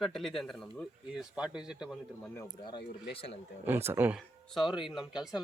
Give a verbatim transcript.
Spot ಎಲ್ಲಿದೆ ಅಂದ್ರೆ ನಮ್ದು ಈ ಸ್ಪಾಟ್ ವಿಸಿಟ್ ಬಂದಿದ್ರು ಮೊನ್ನೆ ಒಬ್ರು ಯಾರೋ ಇವ್ರ ರಿಲೇಷನ್ ಅಂತ. ಹ್ಞೂ ಸರ್. ಹ್ಞೂ ಸೊ ಅವ್ರು ನಮ್ಮ ಕೆಲಸ